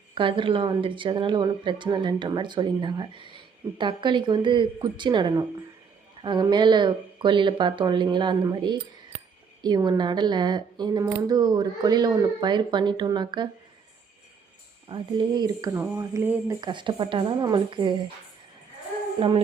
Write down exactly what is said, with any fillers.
கதிரெலாம் வந்துருச்சு, அதனால் ஒன்றும் பிரச்சனை இல்லைன்ற மாதிரி சொல்லியிருந்தாங்க. தக்காளிக்கு வந்து குச்சி நடணும். அங்கே மேலே கொல்லியில் பார்த்தோம் இல்லைங்களா, அந்த மாதிரி இவங்க நடலை. நம்ம வந்து ஒரு கொல்லியில் ஒன்று பயிர் பண்ணிட்டோம்னாக்கா அதிலே இருக்கணும். அதிலே இருந்து கஷ்டப்பட்டால் தான் நம்மளுக்கு நம்மளுக்கு